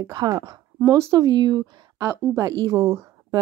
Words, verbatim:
Most of you are uber evil,